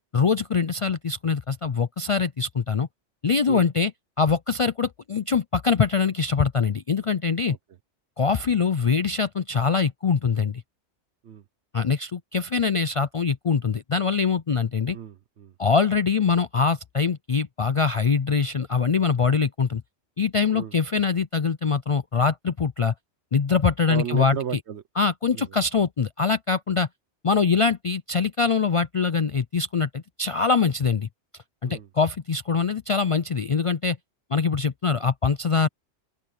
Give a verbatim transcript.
రోజుకు రెండు సార్లు తీసుకునేది కాస్త ఒక్కసారే తీసుకుంటాను. లేదు హ్మ్. అంటే ఆ ఒక్కసారి కూడా కొంచెం పక్కన పెట్టడానికి ఇష్టపడతానండి. ఎందుకంటే అండి, ఓకే. కాఫీలో వేడి శాతం చాలా ఎక్కువుంటుందండి. హ్మ్. ఆ! నెక్స్టు కెఫెన్ అనే శాతం ఎక్కువుంటుంది. దానివల్ల ఏమవుతుందంటే అండి, హ్మ్. హ్మ్. ఆల్రెడీ మనం ఆ టైంకి బాగా హైడ్రేషన్ అవన్నీ మన బాడీలో ఎక్కువుంటుంది. ఈ టైంలో హ్మ్. కెఫెన్ అది తగిలితే మాత్రం రాత్రి పూట్ల నిద్ర అవును. పట్టడానికి నిద్ర వాటికి పట్టదు. ఆ! కొంచెం నిజం. కష్టమవుతుంది. అలా కాకుండా మనం ఇలాంటి చలికాలంలో వాటిల్లో గాని తీసుకున్నట్టయితే చాలా మంచిదండి. అంటే హ్మ్. కాఫీ తీసుకోవడం అనేది చాలా మంచిది. ఎందుకంటే మనకిప్పుడు చెప్తున్నారు ఆ పంచదార